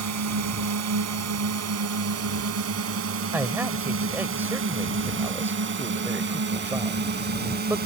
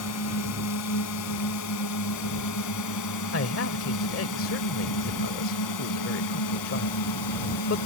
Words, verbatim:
I have tasted eggs, certainly, said Alice, who was a very equal child. But